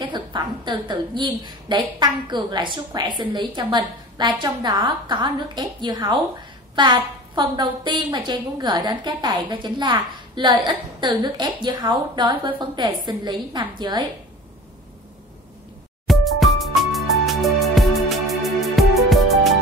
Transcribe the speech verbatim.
cái thực phẩm từ tự nhiên để tăng cường lại sức khỏe sinh lý cho mình. Và trong đó có nước ép dưa hấu. Và phần đầu tiên mà Trang muốn gửi đến các bạn đó chính là lợi ích từ nước ép dưa hấu đối với vấn đề sinh lý nam giới.